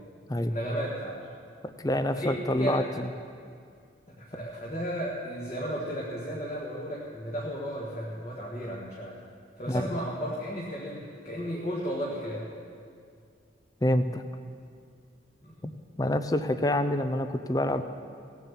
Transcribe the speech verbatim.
ايوه. ده غباء بصراحه. فتلاقي نفسك دي دي طلعت. ف- فده زي ما انا قلت لك، الزياده اللي انا بقوله لك ان ده هو جوهر الفن، ان هو تعبير عن المشاعر. فمسافه ما عبرت كاني اتكلمت، كاني قلت والله بالكلام. فهمتك. ما نفس الحكاية عندي لما أنا كنت بلعب